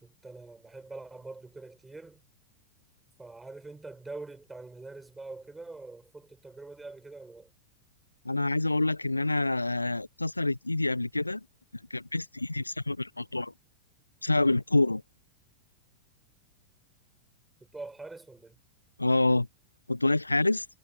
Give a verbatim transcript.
كنت انا بحب العب برضو كده كتير. فعارف انت الدوري بتاع المدارس بقى وكده، خدت التجربة دي قبل كده ولا لا؟ انا عايز اقول لك ان انا آه، اتكسرت ايدي قبل كده. جبست ايدي بسبب الموضوع ده، بسبب الكوره. كنت واقف حارس ولا ايه؟ اه، كنت واقف حارس.